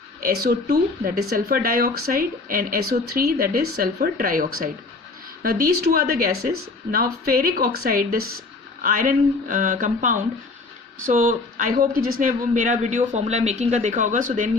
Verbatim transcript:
S O two, that is sulfur dioxide, and S O three, that is sulfur trioxide. Now these two are the gases. Now ferric oxide, this iron uh, compound. So I hope कि जिसने वो मेरा video formula making का देखा होगा, so then